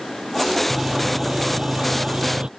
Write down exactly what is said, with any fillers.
(no speech)